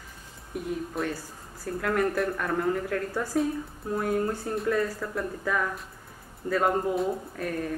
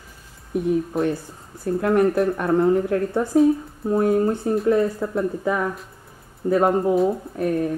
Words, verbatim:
Y pues simplemente armé un librerito así, muy muy simple, de esta plantita de bambú. Eh,